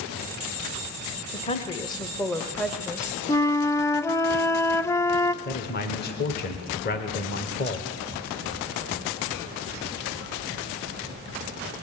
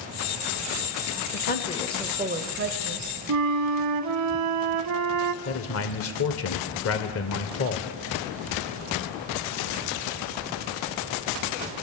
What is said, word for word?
The country is so full of prejudice. That is my misfortune rather than my fault.